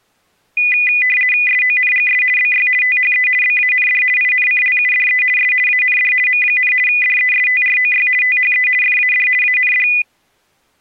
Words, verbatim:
(no speech)